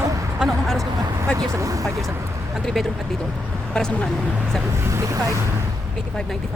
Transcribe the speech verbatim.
Ano, ang aras ko five years ago, five years ago. Ang three bedroom at dito, para sa mga ano, seventy-five, eighty-five, ninety-five.